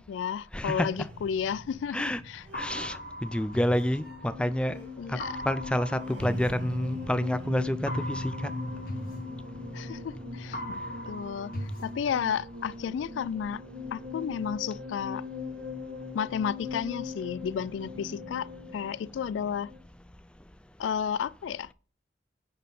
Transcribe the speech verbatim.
ya kalau lagi kuliah. Juga lagi, makanya ya. Aku paling salah satu pelajaran paling aku nggak suka tuh fisika. Betul. Tapi ya akhirnya karena aku memang suka matematikanya sih dibandingkan fisika, kayak itu adalah uh, apa ya?